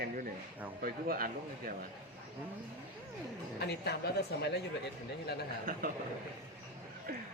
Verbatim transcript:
แข่งอยู่เนี่ยไปคือว่าอ่านลูกในเสียมาอันนี้ตามแล้วแต่สมัยแล้วอยู่ละเอ็ดเห็นได้ที่ร้านอาหาร